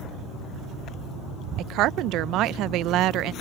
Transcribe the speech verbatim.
A carpenter might have a ladder and